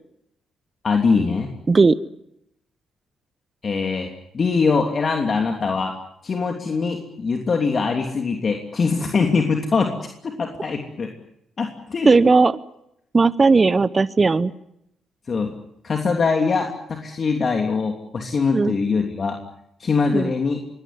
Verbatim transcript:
あ、D ね。D。えー、D を選んだあなたは、気持ちにゆとりがありすぎて、金銭に無頓着なタイプ。合ってる。すご。まさに私やん。そう。傘代やタクシー代を惜しむというよりは、気まぐれに